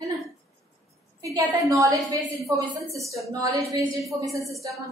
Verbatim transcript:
है ना। फिर क्या आता है knowledge based information system. Knowledge based information system